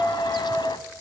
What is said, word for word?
(no speech)